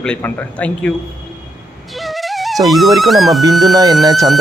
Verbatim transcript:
Play பண்ணுறேன். Thank you. So இது வரைக்கும் நம்ம பிந்துனா என்ன, சந்திர